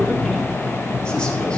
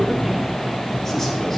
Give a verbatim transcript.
C'est ce